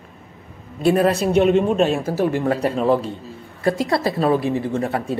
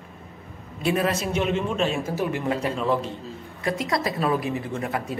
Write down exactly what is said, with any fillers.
generasi yang jauh lebih muda yang tentu lebih melek teknologi. Ketika teknologi ini digunakan tidak